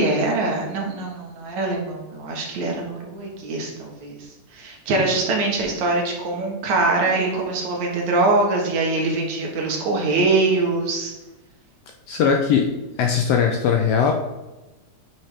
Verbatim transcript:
era não, não, não, não era alemão, eu acho que ele era norueguês, talvez. Que era justamente a história de como um cara, ele começou a vender drogas, e aí ele vendia pelos correios. Será que essa história é a história real?